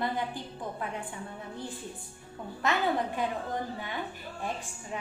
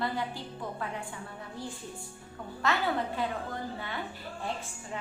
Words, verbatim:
Mga tip po para sa mga misis kung paano magkaroon ng extra